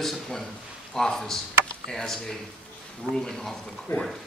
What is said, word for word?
discipline office as a ruling of the court.